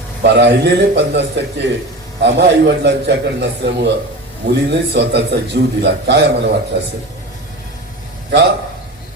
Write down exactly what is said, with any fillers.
राहिलेले पन्नास टक्के आम्हा आई वडिलांच्याकडे नसल्यामुळं मुलीने स्वतःचा जीव दिला. काय आम्हाला वाटलं असेल का?